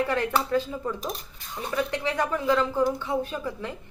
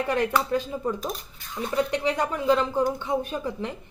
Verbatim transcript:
करायचा प्रश्न पडतो आणि प्रत्येक वेळेस आपण गरम करून खाऊ शकत नाही.